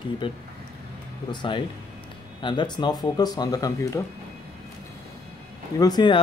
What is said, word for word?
keep it to the side, and let's now focus on the computer. You will see